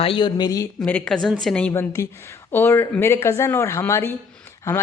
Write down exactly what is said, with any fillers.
भाई और मेरी मेरे कज़न से नहीं बनती, और मेरे कज़न और हमारी